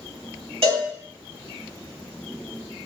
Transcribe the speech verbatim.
(no speech)